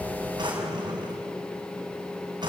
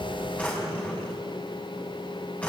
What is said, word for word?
(no speech)